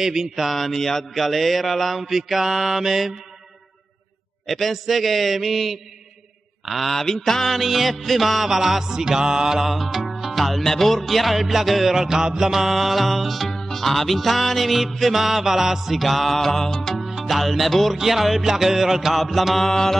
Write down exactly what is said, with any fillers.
e vint'anni a galera l'anficame e pense che mi a vint'anni e fumava la sigala dal me borghi era il blagueur al cap la mala a vint'anni mi fumava la sigala dal me borghi era il blagueur al cap la mala.